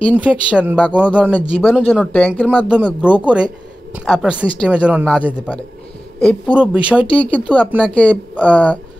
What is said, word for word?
Infection বা কোনো ধরনের জীবাণু যেন ট্যাঙ্কের মাধ্যমে গ্রো করে আপনার সিস্টেমে যেন না যেতে পারে। এই পুরো বিষয়টি কিন্তু আপনাকে